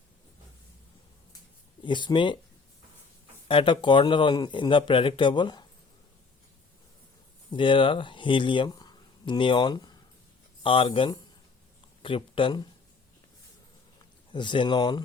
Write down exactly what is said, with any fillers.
इसमें at a corner on in the periodic table there are helium, neon, argon, krypton, xenon,